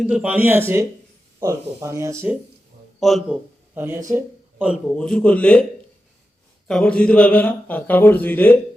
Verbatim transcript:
কিন্তু পানি আছে অল্প, পানি আছে অল্প, পানি আছে অল্প। ওযু করলে কাপড় ধুইতে পারবে না, আর কাপড় ধুইলে